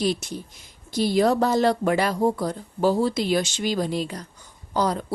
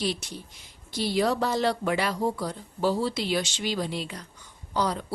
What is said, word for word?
की थी कि यह बालक बड़ा होकर बहुत यशस्वी बनेगा और